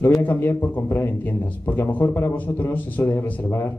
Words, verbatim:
Lo voy a cambiar por comprar en tiendas, porque a lo mejor para vosotros eso de reservar